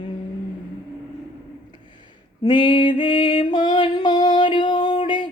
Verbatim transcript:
നീതിമാന്മാരുടെ